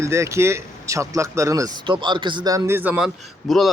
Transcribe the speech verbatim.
Deki çatlaklarınız. Stop arkası dendiği zaman buralar